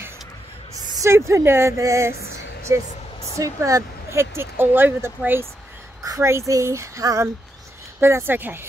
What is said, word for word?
super nervous, just super hectic all over the place, crazy, um, but that's okay.